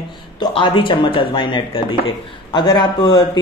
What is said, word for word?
तो आधी चम्मच अजवाइन ऐड कर दीजिए। अगर आप